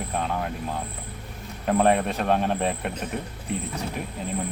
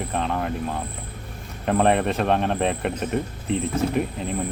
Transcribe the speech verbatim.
കാണാൻ വേണ്ടി മാത്രം. നമ്മൾ ഏകദേശം അത് അങ്ങനെ ബാക്ക് എടുത്തിട്ട് തിരിച്ചിട്ട് ഇനി മുന്നേ